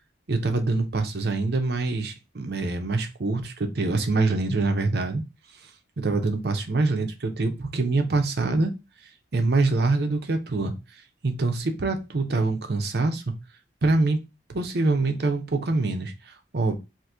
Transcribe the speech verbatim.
Eu estava dando passos ainda mais, é, mais curtos que eu tenho, assim, mais lentos, na verdade. Eu estava dando passos mais lentos que eu tenho porque minha passada é mais larga do que a tua. Então, se para tu tava um cansaço, para mim possivelmente tava um pouco a menos. Ó,